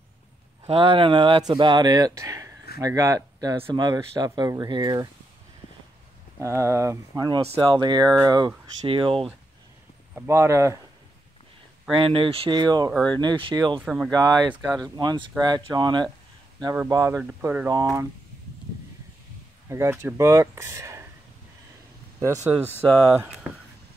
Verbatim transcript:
I don't know, that's about it. I got uh, some other stuff over here. Uh, I'm going to sell the Arrow shield. I bought a brand new shield, or a new shield from a guy. It's got one scratch on it. Never bothered to put it on. I got your books. This is uh,